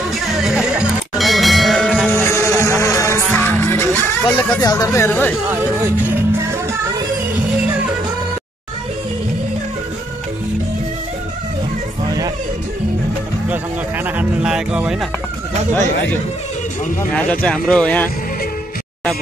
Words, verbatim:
कसले कति हाल्दै रहेछ हेरौँ है। सँग खाना खानु लागेको अब होइन है। हजुर आज चाहिँ हाम्रो यहाँ